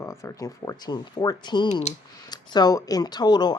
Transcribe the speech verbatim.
twelve, thirteen, fourteen. fourteen. So in total,